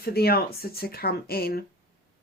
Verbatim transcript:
for the answer to come in.